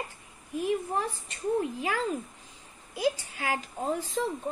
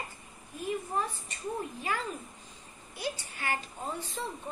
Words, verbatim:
He was too young. It had also got